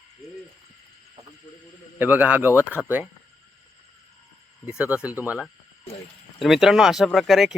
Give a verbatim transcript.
हे बघा हा गवत खातोय, दिसत असेल तुम्हाला. तर मित्रांनो अशा प्रकारे